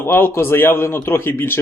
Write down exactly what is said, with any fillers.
В Алко заявлено трохи більше